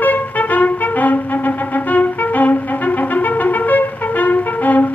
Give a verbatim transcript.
(no speech)